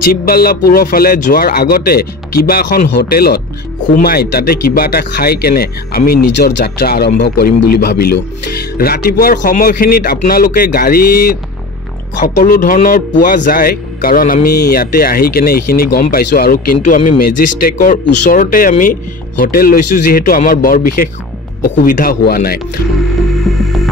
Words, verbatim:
শিৱবাল্লা পূৰ্ব ফালে যোৱাৰ আগতে কিবা এখন হোটেলত সোমাই তাতে কিবা এটা খাই কেনে আমি নিজৰ যাত্ৰা আৰম্ভ কৰিম বুলি ভাবিলো ৰাতিপুৱাৰ সময়খিনিত আপোনালোকে গাড়ী সকলো ধৰণৰ পোৱা যায় কাৰণ আমি ইয়াতে আহি কেনে এইখিনি গম পাইছো আৰু কিন্তু আমি মেজিস্টেকৰ ওচৰতে আমি হোটেল লৈছো যেহেতু আমাৰ বৰ বিশেষ অসুবিধা হোৱা নাই